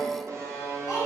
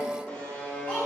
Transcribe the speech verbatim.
(no speech)